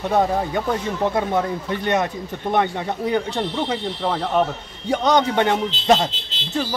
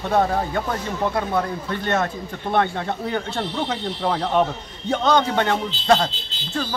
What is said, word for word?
खुदा यप कौकर मार फजलिया तुलान अचन ब्रोह त्रावान आब यह आब बनियामत जहर।